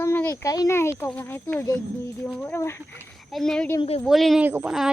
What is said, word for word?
તમને કંઈ કહી ના શીખો પણ એટલું જ એક વિડીયો બરાબર. આજના વિડીયોમાં કંઈ બોલી નહીં શીખો પણ